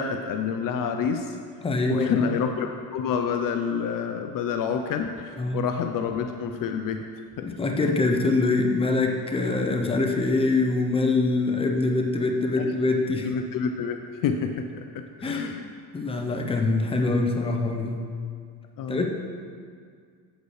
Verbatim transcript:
تقدم لها عريس ايوه وكان هيروحوا يخطبوها بدل بدل عوكل، آه. وراحت ضربتهم في البيت. فاكر كانت بتقول له ايه مالك، آه، مش عارف ايه، ومال ابن بنت بنت بنت بنتي. بنت بنت بنت. لا لا، كان حلو أوي بصراحة والله. طب اه